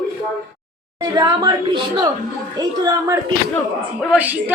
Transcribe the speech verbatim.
রাম আর কৃষ্ণ, এই তো রাম আর কৃষ্ণ, ওর সীতা